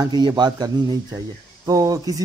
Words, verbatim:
कि ये बात करनी नहीं चाहिए। तो किसी